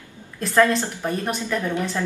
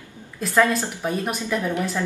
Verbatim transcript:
Extrañas a tu país, no sientes vergüenza